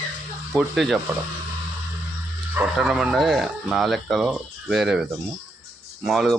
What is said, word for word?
పొట్టి చెప్పడం. కొట్టడం అంటే నా లెక్కలో వేరే విధము. మామూలుగా